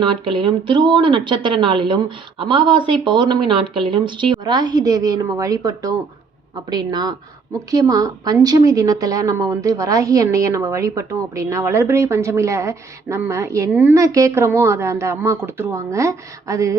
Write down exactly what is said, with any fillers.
நாட்களிலும் திருவோண நட்சத்திர நாளிலும் அமாவாசை பௌர்ணமி நாட்களிலும் ஸ்ரீ வராகி தேவியை நம்ம வழிபட்டோம் அப்படின்னா, முக்கியமாக பஞ்சமி தினத்தில் நம்ம வந்து வராகி அன்னையை நம்ம வழிபட்டோம் அப்படின்னா, வளர்பிறை பஞ்சமியில் நம்ம என்ன கேட்குறோமோ அதை அந்த அம்மா கொடுத்துருவாங்க. அது